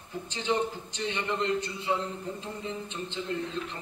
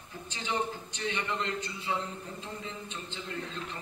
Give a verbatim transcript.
국제적 국제협약을 준수하는 공통된 정책을 이룩한